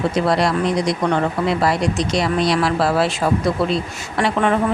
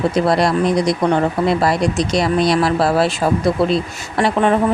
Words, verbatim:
প্রতিবারে আমি যদি কোনো রকমে বাইরের দিকে আমি আমার বাবাই শব্দ করি, মানে কোনো রকমের